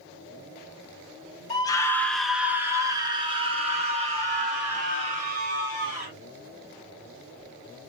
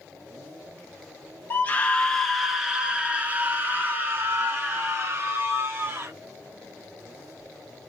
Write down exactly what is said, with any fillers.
(no speech)